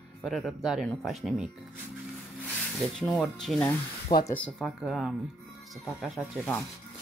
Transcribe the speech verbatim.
Fără răbdare nu faci nimic. Deci nu oricine poate să facă, să facă așa ceva.